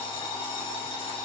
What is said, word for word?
(no speech)